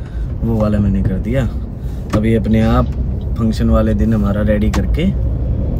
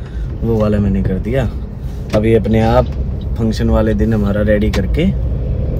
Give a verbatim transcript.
वो वाला मैंने कर दिया। अभी अपने आप फंक्शन वाले दिन हमारा रेडी करके